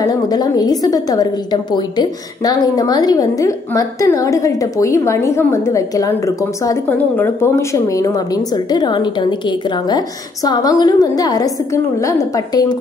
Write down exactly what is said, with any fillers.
முதலாம் எலிசபெத் அவர்கள்ட்ட போயிட்டு நாங்க இந்த மாதிரி வந்து மற்ற நாடுகள்கிட்ட போய் வணிகம் வந்து வைக்கலான் இருக்கோம், ஸோ அதுக்கு வந்து உங்களோட பெர்மிஷன் வேணும் அப்படின்னு சொல்லிட்டு ராணிட்ட வந்து கேட்குறாங்க. ஸோ அவங்களும் வந்து அரசுக்குன்னு உள்ள அந்த பட்டயம்